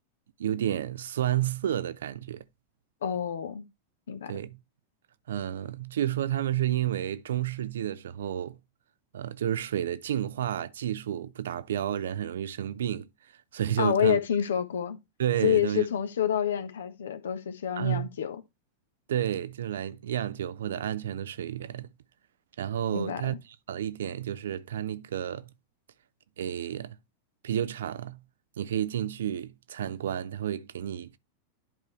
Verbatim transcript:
有点酸涩的感觉。哦，明白。对，嗯，据说他们是因为中世纪的时候，呃，就是水的净化技术不达标，人很容易生病，所以啊，就他们，我也听说过，所对，以是他们就从修道院开始都是需要酿啊，酒。对，就来酿酒获得安全的水源。然后它明白了。最好的一点就是它那个，诶，啤酒厂啊，你可以进去参观，他会给你。